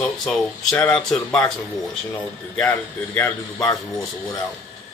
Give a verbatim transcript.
So, so shout out to the Boxing Wars. You know, the guy that the guy to do the Boxing Wars or whatever.